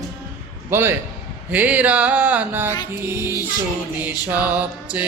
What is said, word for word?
বলে হেরা নাকি শুনি সবচেয়ে